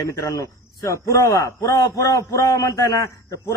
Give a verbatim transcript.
मित्रांनो पुरावा पुरावा पुरावा पुरावा म्हणताय ना तर